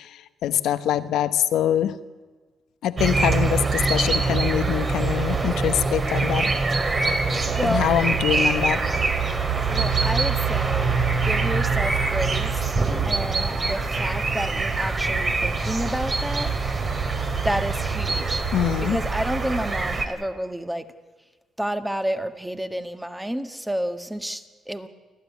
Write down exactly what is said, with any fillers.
and stuff like that. So I think having this discussion kind of made me kind of introspect on that well, and how I'm doing on that. Well, I would say give yourself grace, and the fact that you're actually thinking about that, that is huge. Mm. Because I don't think my mom ever really like thought about it or paid it any mind. So since it